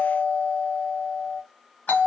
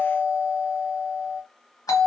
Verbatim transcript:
(no speech)